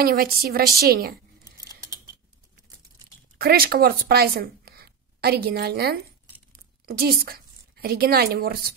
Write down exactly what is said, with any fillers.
вращение. Крышка WordSprite оригинальная. Диск оригинальный WordSprite.